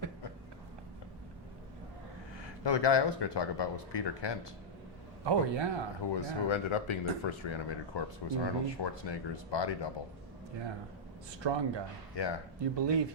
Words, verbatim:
No, the guy I was going to talk about was Peter Kent. Oh who, yeah, who was yeah. who ended up being the first reanimated corpse, who was mm-hmm. Arnold Schwarzenegger's body double. Yeah, strong guy. Yeah. You believe